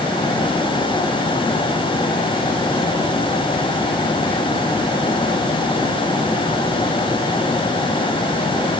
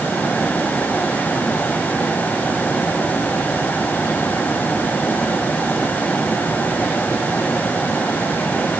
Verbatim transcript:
(no speech)